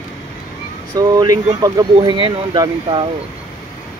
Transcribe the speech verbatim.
So linggong paggabuhay ngayon, no? Ang daming tao.